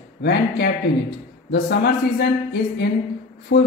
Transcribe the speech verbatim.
when kept in it. The summer season is in full